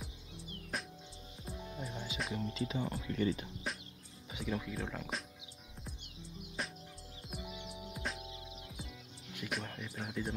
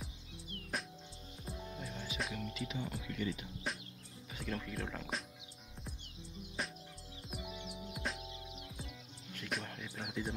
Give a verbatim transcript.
Voy a sacar un mistito, un jilguerito. Parece que era un jilguero blanco. Así que bueno, voy a esperar un ratito más.